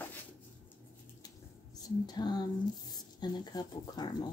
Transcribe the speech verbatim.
some Tums, and a couple caramel.